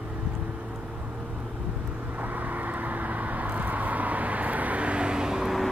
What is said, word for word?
(no speech)